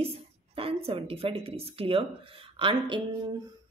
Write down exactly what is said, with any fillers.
is tan seventy-five degrees. Clear? And in